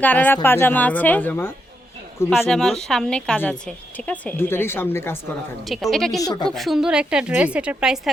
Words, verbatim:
গারারা পাজামা আছে, পাজামার সামনে কাজ আছে, ঠিক আছে, দুটারই সামনে কাজ করা থাকবে। ঠিক আছে, এটা কিন্তু খুব সুন্দর একটা ড্রেস। এটার প্রাইস